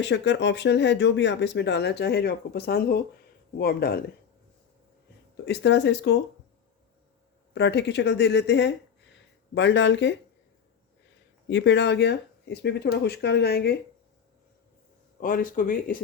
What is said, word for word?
शक्कर ऑप्शनल है, जो भी आप इसमें डालना चाहें, जो आपको पसंद हो वो आप डाल लें। तो इस तरह से इसको पराठे की शक्ल दे लेते हैं बल डाल के। ये पेड़ा आ गया, इसमें भी थोड़ा खुश्का लगाएंगे और इसको भी इस